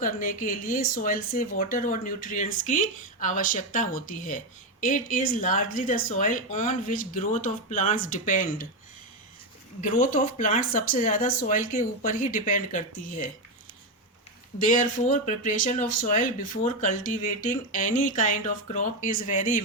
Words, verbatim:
करने के लिए सॉइल से वाटर और न्यूट्रिएंट्स की आवश्यकता होती है। It is largely the soil on which growth of plants depend. Growth of plants सबसे ज़्यादा सॉइल के ऊपर ही डिपेंड करती है। Therefore, preparation of soil before cultivating any kind of crop is very